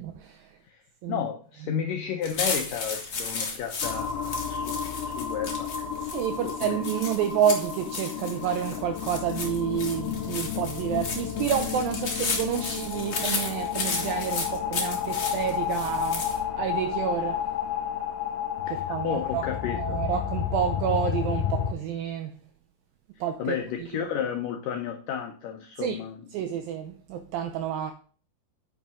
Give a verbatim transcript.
No, se mi dici che merita, do un'occhiata sul web. Sì, forse è uno dei pochi che cerca di fare un qualcosa di, di un po' diverso. Mi ispira un po', non so se li conosci, come, come genere, un po' come anche estetica, ai The Cure. Che fanno oh, un, ho capito. un rock un po' gotico, un po' così. Un po' Vabbè, The Cure è molto anni ottanta, insomma. Sì, sì, sì, sì, ottanta novanta.